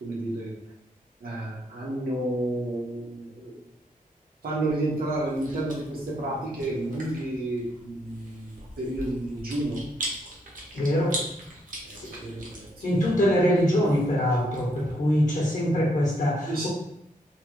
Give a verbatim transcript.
come dire, eh, hanno, fanno rientrare all'interno di queste pratiche lunghi periodi di digiuno. Vero? In tutte le religioni, peraltro, per cui c'è sempre questa...